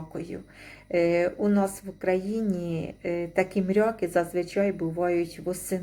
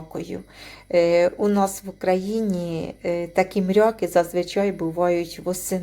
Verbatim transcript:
У нас в Україні такі мряки зазвичай бувають восени.